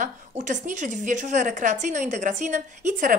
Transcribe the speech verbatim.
uczestniczyć w wieczorze rekreacyjno-integracyjnym i ceremonii